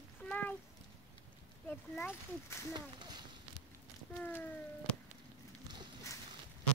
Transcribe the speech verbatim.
It's nice. It's nice. It's nice. Hmm.